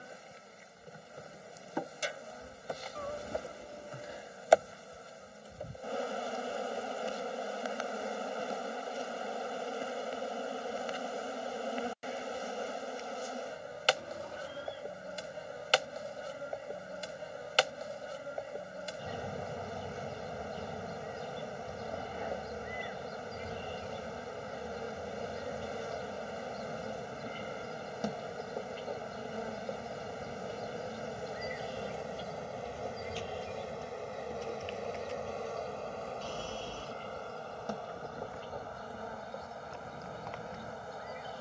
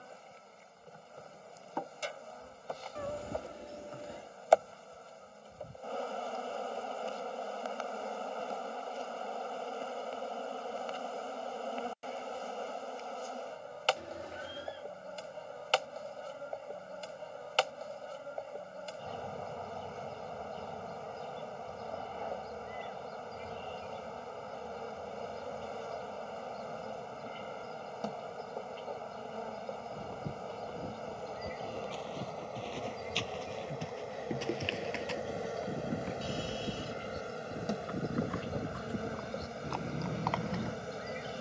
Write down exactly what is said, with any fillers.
(no speech)